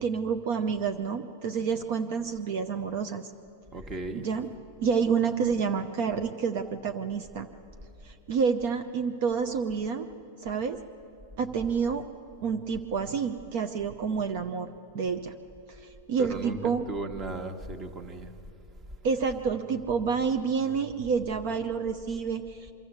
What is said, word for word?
tiene un grupo de amigas, ¿no? Entonces ellas cuentan sus vidas amorosas, Ok. ¿ya? Y hay una que se llama Carrie, que es la protagonista. Y ella en toda su vida, ¿sabes? Ha tenido un tipo así, que ha sido como el amor de ella. Y Pero el nunca tipo, tuvo nada serio con ella. exacto, el tipo va y viene y ella va y lo recibe